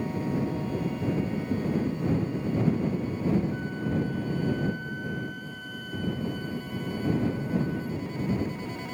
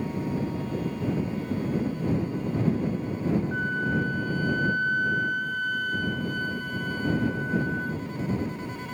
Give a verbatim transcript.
(no speech)